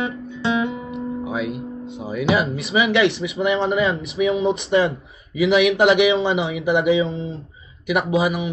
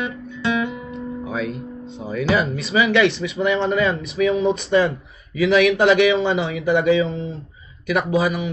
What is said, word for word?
Okay. So, yun yan. Miss mo yan, guys. Miss mo na yung ano na yan. Miss mo yung notes na yan. Yun na, yun talaga yung ano, yun talaga yung tinakbuhan ng